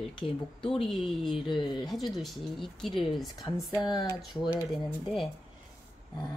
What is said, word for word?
이렇게 목도리를 해주듯이 이끼를 감싸 주어야 되는데 아,